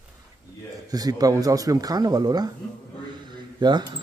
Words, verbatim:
Das ist wie bei uns aus wie im Karneval, oder? Ja?